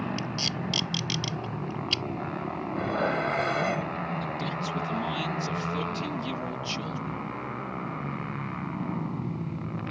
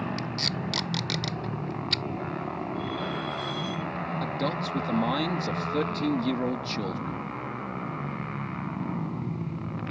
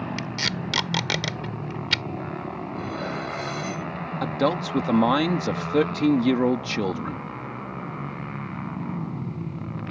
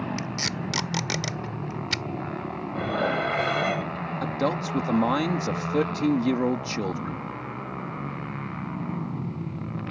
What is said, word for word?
Adults with the minds of thirteen-year-old children.